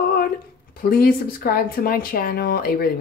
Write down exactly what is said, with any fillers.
Please subscribe to my channel. It really